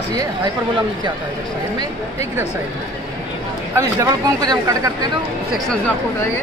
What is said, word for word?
ये हाइपरबोला नीचे आता है इधर साइड में, एक इधर साइड में। अब इस डबल कोन को जब हम कट करते हैं तो सेक्शंस में आपको बताएंगे।